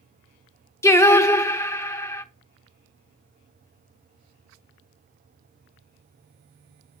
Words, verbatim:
You.